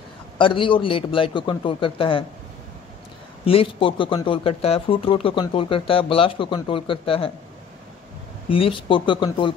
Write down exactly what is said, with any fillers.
early और late blight को control करता है, लीफ स्पॉट को कंट्रोल करता है, फ्रूट रोट को कंट्रोल करता है, ब्लास्ट को कंट्रोल करता है, लीफ स्पॉट को कंट्रोल